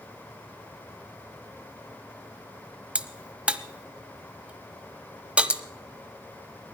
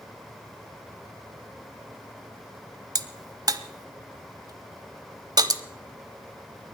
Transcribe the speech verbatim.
(no speech)